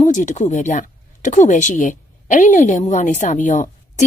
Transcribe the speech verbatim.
မှုကြီးတစ်ခုပဲဗျတစ်ခုပဲရှိရဲ့အဲ့ဒီလေလေမှုကနေစပြီးတော့